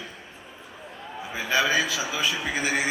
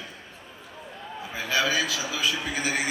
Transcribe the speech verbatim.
അപ്പൊ എല്ലാവരെയും സന്തോഷിപ്പിക്കുന്ന രീതി